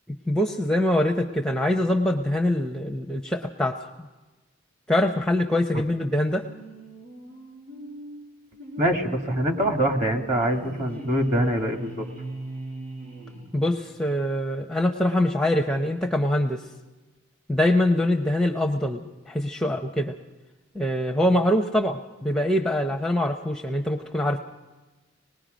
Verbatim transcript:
بص، زي ما وريتك كده، انا عايز اظبط دهان ال- ال- الشقه بتاعتي. تعرف محل كويس اجيب منه الدهان ده؟ ماشي، بس احنا هنبدأ واحدة واحدة. يعني انت عايز مثلا لون الدهان هيبقى ايه بالظبط؟ بص، آه، انا بصراحه مش عارف، يعني انت كمهندس دايما لون الدهان الافضل بحيث الشقق وكده، آه، هو معروف طبعا، بيبقى ايه بقى عشان أنا ما اعرفوش؟ يعني انت ممكن تكون عارف.